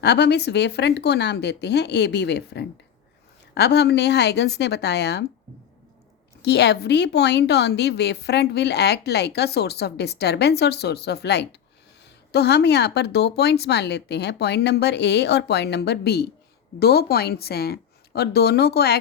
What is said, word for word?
अब हम इस वेव फ्रंट को नाम देते हैं ए बी वेव फ्रंट। अब हमने हाइगन्स ने बताया कि every point on the wave front will act like a source of disturbance और सोर्स ऑफ लाइट। तो हम यहाँ पर दो पॉइंट्स मान लेते हैं, पॉइंट नंबर ए और पॉइंट नंबर बी। दो पॉइंट्स हैं और दोनों को एक्ट